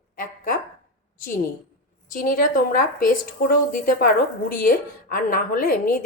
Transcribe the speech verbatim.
এক কাপ চিনি। চিনিটা তোমরা পেস্ট করেও দিতে পারো গুঁড়িয়ে, আর না হলে এমনি